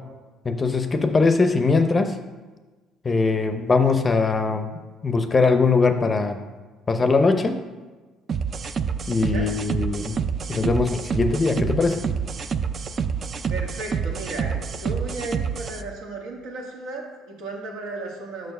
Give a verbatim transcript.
Entonces, ¿qué te parece si mientras eh, vamos a buscar algún lugar para pasar la noche y nos vemos el siguiente día? ¿Qué te parece? Perfecto, mira, yo voy a ir para la zona oriente de la ciudad y tú andas para la zona